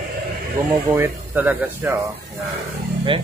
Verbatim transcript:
Gumuguhit talaga siya, oh. Yan. Okay?